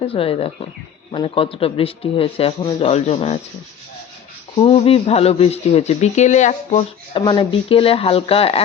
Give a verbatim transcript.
এই দেখো মানে কতটা বৃষ্টি হয়েছে, এখনো জল জমে আছে। খুবই ভালো বৃষ্টি হয়েছে বিকেলে, এক মানে বিকেলে হালকা